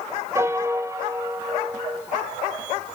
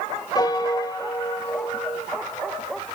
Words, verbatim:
(no speech)